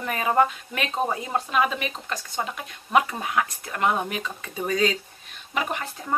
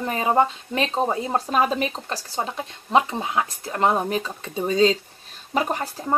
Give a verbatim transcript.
أنا ربع ميك أب إيه مرسنا هذا ميك أب كاس كسر دقيق مرك محا استعماله ميك أب كدودات مرك وحا استعمال